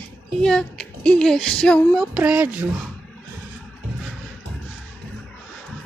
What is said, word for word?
E, a, e este é o meu prédio.